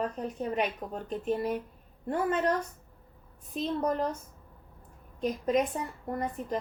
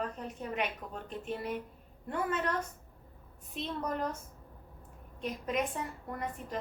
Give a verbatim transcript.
lenguaje algebraico porque tiene números, símbolos que expresan una situación